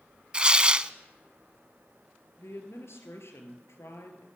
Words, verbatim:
The administration tried